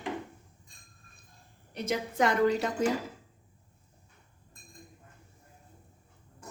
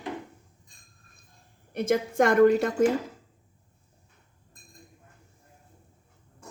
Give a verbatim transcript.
याच्यात चारोळी टाकूया.